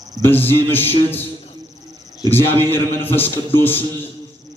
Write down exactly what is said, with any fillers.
በዚህ ምሽት እግዚአብሔር መንፈስ ቅዱስ